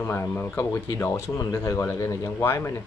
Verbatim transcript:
mà, mà có một cái chỉ độ xuống, mình có thể gọi là cây này dạng quái mấy nè.